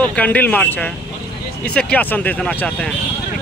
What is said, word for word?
तो candle march है, इसे क्या संदेश देना चाहते हैं?